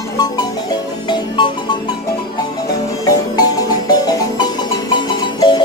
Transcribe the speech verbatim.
(no speech)